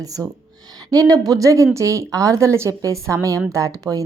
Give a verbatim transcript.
తెలుసు. నిన్ను బుజ్జగించి ఆరుదల చెప్పే సమయం దాటిపోయింది.